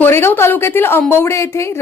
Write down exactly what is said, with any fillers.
कोरेगाव तालुक्यातील आंबवडे येथे